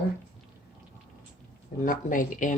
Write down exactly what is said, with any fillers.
nutmeg in.